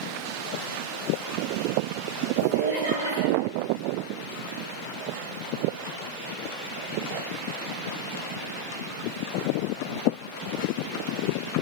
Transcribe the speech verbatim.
(no speech)